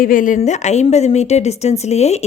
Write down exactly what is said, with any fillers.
ஹைவேல இருந்து ஐம்பது மீட்டர் டிஸ்டன்ஸ்லயே